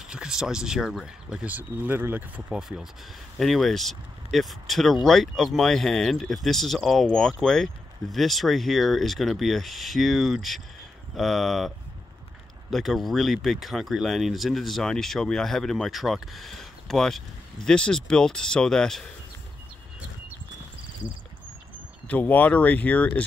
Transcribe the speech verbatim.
Look at the size of this yard, Ray. Like, it's literally like a football field. Anyways, if to the right of my hand, if this is all walkway, this right here is going to be a huge, uh, like a really big concrete landing. It's in the design he showed me. I have it in my truck. But this is built so that the water right here is